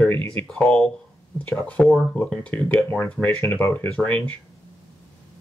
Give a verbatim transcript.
Very easy call with Jack four, looking to get more information about his range.